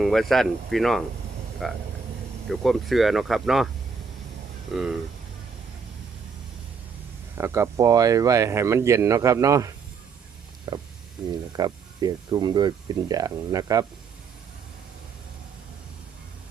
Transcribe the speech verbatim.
ว่าสั้นพี่น้องก็เดี๋ยวก้มเสือเนาะครับเนาะอืมแล้วก็ปล่อยไว้ให้มันเย็นเนาะครับเนาะครับนี่นะครับเปียกชุ่มด้วยเป็นอย่างนะครับ